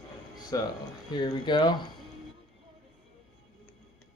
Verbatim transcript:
So here we go.